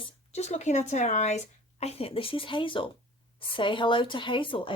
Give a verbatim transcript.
Just looking at her eyes, I think this is Hazel. Say hello to Hazel.